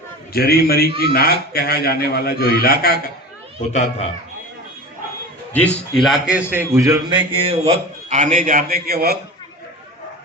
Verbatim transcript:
जरी मरी की नाक कहा जाने वाला जो इलाका होता था, जिस इलाके से गुजरने के वक्त, आने जाने के वक्त